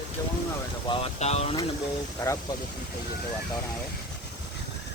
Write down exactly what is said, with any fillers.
જવાનું આવે તો વાતાવરણ હોય ને બહુ ખરાબ પ્રદૂષણ થઈ ગયું છે વાતાવરણ આવે